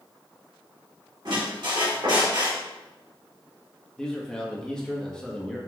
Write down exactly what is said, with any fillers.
These are found in eastern and southern Europe.